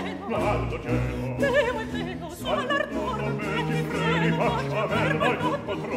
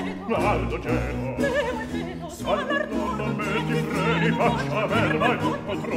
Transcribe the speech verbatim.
Guardo cielo, sai, non me ti freni, faccia aver mai tutto